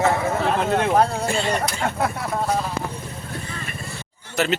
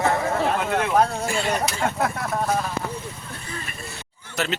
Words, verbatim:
तर